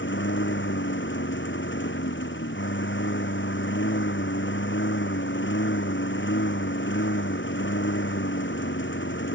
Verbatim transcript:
(no speech)